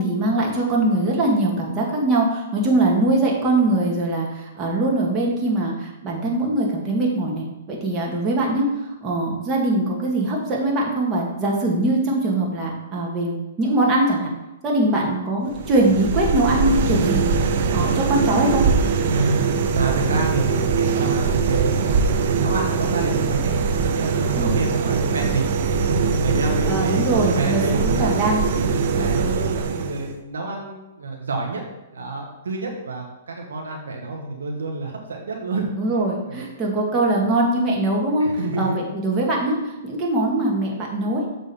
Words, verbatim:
thì mang lại cho con người rất là nhiều cảm giác khác nhau. Nói chung là nuôi dạy con người rồi là, ờ, luôn ở bên khi mà bản thân mỗi người cảm thấy mệt mỏi này. Vậy thì, à, đối với bạn nhá, ờ, gia đình có cái gì hấp dẫn với bạn không? Và giả sử như trong trường hợp là, à, về những món ăn chẳng hạn, gia đình bạn có truyền bí quyết nấu ăn kiểu gì, ờ, cho con cháu hay không? Và thực ra thì, ờ, về nấu ăn của gia đình thì một điểm là mẹ mình mình nhau Ờ, đúng rồi, mọi người mẹ cũng cảm đang mẹ luôn luôn là cái người nấu ăn, ờ, giỏi nhất, đó, tươi nhất và các cái món ăn mẹ nấu thì luôn luôn là hấp dẫn nhất luôn. Đúng rồi, thường có câu là "Ngon như mẹ nấu", đúng không? Ờ, vậy thì đối với bạn nhá, những cái món mà mẹ bạn nấu ấy,